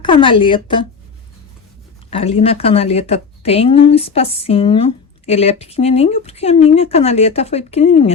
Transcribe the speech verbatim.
canaleta, ali na canaleta tem um espacinho, ele é pequenininho porque a minha canaleta foi pequenininha.